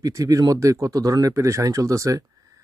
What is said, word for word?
পৃথিবীর মধ্যে কত ধরনের পেরেশানি চলতেছে।